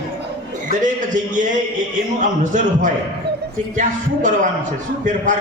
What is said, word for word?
દરેક જગ્યાએ એનું આમ નજર હોય કે ક્યાં શું કરવાનું છે, શું ફેરફાર